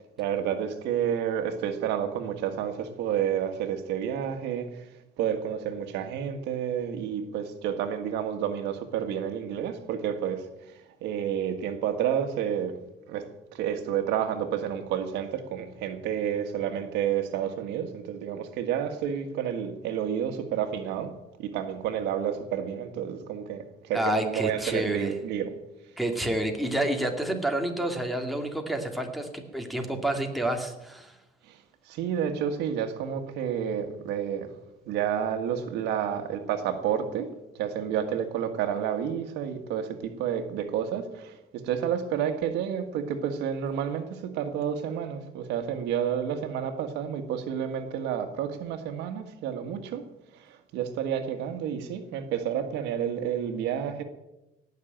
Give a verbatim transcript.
La verdad es que estoy esperando con muchas ansias poder hacer este viaje, poder conocer mucha gente y pues yo también, digamos, domino súper bien el inglés porque pues eh, tiempo atrás eh, est- estuve trabajando pues en un call center con gente solamente de Estados Unidos, entonces digamos que ya estoy con el, el oído súper afinado y también con el habla súper bien, entonces como que sé que no Ay, me voy qué a hacer el chévere, lío. qué chévere. Y ya, y ya te aceptaron y todo, o sea, ya lo único que hace falta es que el tiempo pase y te vas. Sí, de hecho sí, ya es como que eh, ya los, la, el pasaporte ya se envió a que le colocaran la visa y todo ese tipo de, de cosas. Y estoy a la espera de que llegue, porque pues eh, normalmente se tarda dos semanas. O sea, se envió la semana pasada, muy posiblemente la próxima semana, si a lo mucho, ya estaría llegando y sí, empezar a planear el, el viaje.